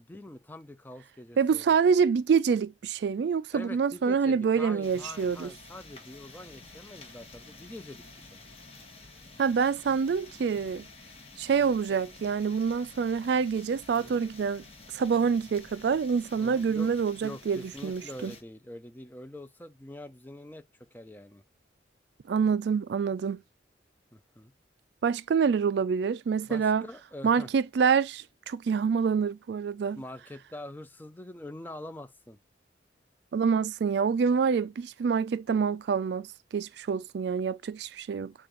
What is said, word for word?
Değil mi? Tam bir kaos Ve bu gecesi oldu. sadece bir gecelik bir şey mi? Yoksa bundan Evet, bir sonra hani gecelik. böyle mi Hayır, hayır, hayır. yaşıyoruz? Sadece bir yoldan yaşayamayız zaten. Bu bir gecelik bir şey. Ha ben sandım ki şey olacak yani bundan sonra her gece saat on ikiden sabah on ikiye kadar insanlar Yok, görünmez yok, olacak yok. diye Kesinlikle düşünmüştüm. öyle değil. Öyle değil. Öyle olsa dünya düzeni net çöker yani. Anladım, anladım. Hı hı. Başka neler olabilir? Mesela Başka? e, heh, marketler çok yağmalanır bu arada. markette hırsızlığın önüne alamazsın. Alamazsın ya. O gün var ya hiçbir markette mal kalmaz. Geçmiş olsun yani yapacak hiçbir şey yok.